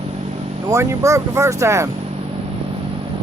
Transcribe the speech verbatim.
The one you broke the first time.